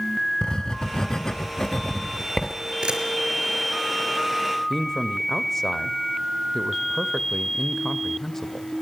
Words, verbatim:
Seen from the outside, it was perfectly incomprehensible.